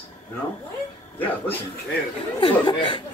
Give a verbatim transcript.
No? What? Yeah, listen. Hey, look, yeah.